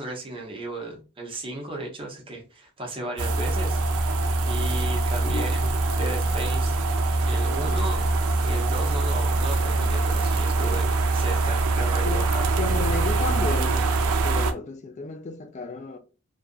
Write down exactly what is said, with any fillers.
Resident Evil, el cinco, de hecho, es que pasé varias veces. Y también Dead Space, el uno y el dos no lo no lo terminé, pero sí estuve cerca. Pero cuando me di también, recientemente sacaron